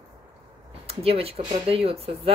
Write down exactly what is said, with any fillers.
Девочка продается за